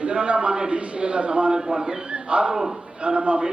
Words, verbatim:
ಇದನ್ನೆಲ್ಲ ಮಾನ್ಯ D C ಎಲ್ಲ ಸಮಾನ ಇಟ್ಕೊಂಡು ಆದರೂ ನಮ್ಮ